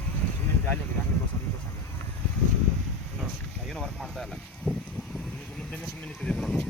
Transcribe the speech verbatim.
ಸುಮ್ಮನೆ ಜಾಲಿ ಆಗಿದೆ ಹಂಗೆ ತೋರ್ಸಂಗೆ ತೋರ್ಸಂಗೆ ಏನೋ ವರ್ಕ್ ಮಾಡ್ತಾ ಇಲ್ಲ ಸುಮ್ಮನೆ ಸುಮ್ಮನೆ ನಿಂತಿದೆ